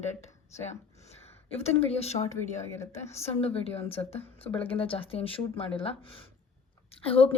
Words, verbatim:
it. So yeah, ಇವತ್ತಿನ video short video ಆಗಿರುತ್ತೆ, ಸಣ್ಣ ವಿಡಿಯೋ ಅನಿಸುತ್ತೆ. ಸೊ ಬೆಳಗ್ಗಿಂದ ಜಾಸ್ತಿ ಏನು ಶೂಟ್ ಮಾಡಿಲ್ಲ. I hope